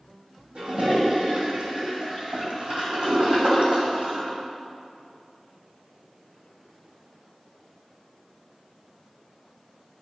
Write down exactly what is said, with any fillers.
(no speech)